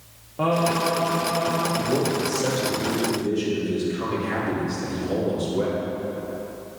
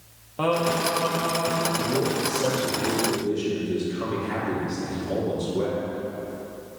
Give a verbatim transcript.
Uh, What is such a beautiful vision of just coming happiness and almost wet?